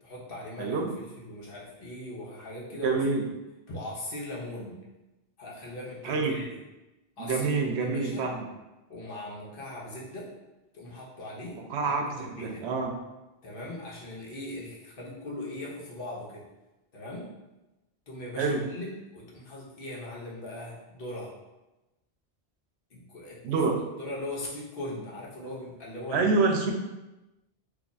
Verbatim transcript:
تحط عليه ملح ايوه. وفلفل ومش عارف ايه وحاجات كده جميل. وتحط، وعصير ليمون. لا خلي بالك من حلو. التركايه دي. عصير جميل ليمون جميل ماشي، فاهم. ومع مكعب زبده تقوم حاطه عليه مكعب زبده، وتقلبها. اه. تمام، عشان الايه الخليط كله ايه ياخد في بعضه كده. تمام. تقوم يا باشا حلو. مقلب، وتقوم حاطط ايه يا معلم بقى، ذره. الك- ذره. الذره اللي هو السويت كورن، عارف اللي هو بيبقى اللي هو ال- ايوه السويت.